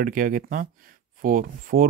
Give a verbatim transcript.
किया कितना four four